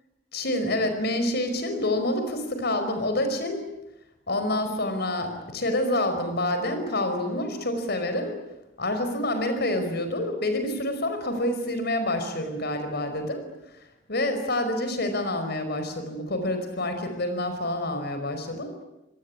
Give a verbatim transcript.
Çin. Evet, menşe için dolmalık fıstık aldım. O da Çin. Ondan sonra çerez aldım, badem kavrulmuş. Çok severim. Arkasında Amerika yazıyordu. Belli bir süre sonra kafayı sıyırmaya başlıyorum galiba dedim. Ve sadece şeyden almaya başladım. Bu kooperatif marketlerinden falan almaya başladım.